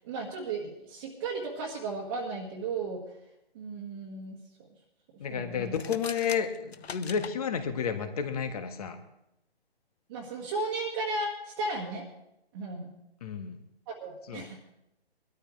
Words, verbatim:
まあちょっとしっかりと歌詞が分かんないけど、うーん、そうそうそう。だからだからどこまでピュアな曲では全くないからさ。まあその少年からしたらね、うん。うん。多分。そう。